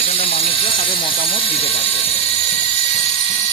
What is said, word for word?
এখানে মানুষরা তাদের মতামত দিতে পারবে।